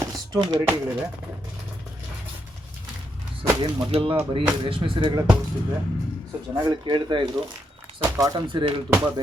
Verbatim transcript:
ಇಷ್ಟೊಂದು ವೆರೈಟಿಗಳಿದೆ. ಸೊ ಏನು ಮೊದಲೆಲ್ಲ ಬರೀ ರೇಷ್ಮೆ ಸೀರೆಗಳೇ ತೋರಿಸ್ತಿದ್ದೆ. ಸೊ ಜನಗಳು ಕೇಳ್ತಾ ಇದ್ರು ಸರ್ ಕಾಟನ್ ಸೀರೆಗಳು ತುಂಬ